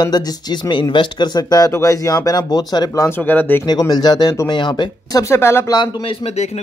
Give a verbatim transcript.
बंदा जिस चीज़ में इन्वेस्ट कर सकता है। तो गाइस यहाँ पे ना बहुत सारे प्लान्स वगैरह देखने को मिल जाते हैं तुम्हें यहाँ पे। सबसे पहला प्लान तुम्हें इसमें देखने